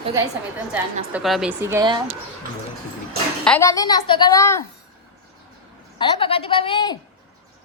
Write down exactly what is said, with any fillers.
તો ગાઈસ અમે તો ચા નાસ્તો કરવા બેસી ગયા. હા ગાલી નાસ્તો કરવા. અરે ભગવતી ભાભી